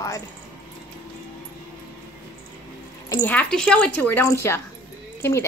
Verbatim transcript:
God. And you have to show it to her, don't you? Give me this.